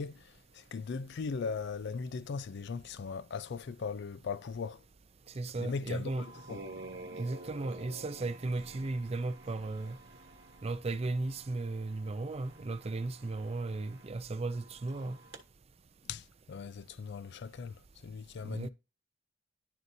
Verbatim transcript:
c'est que depuis la, la nuit des temps, c'est des gens qui sont assoiffés par le, par le pouvoir. C'est ça. Les mecs qui donc, exactement. Et ça, ça a été motivé évidemment par euh, l'antagonisme euh, numéro un. Hein. L'antagoniste numéro un, est, à savoir Zetsu Noir. Hein. Ouais, Zetsu Noir, le chacal. C'est lui qui a manipulé.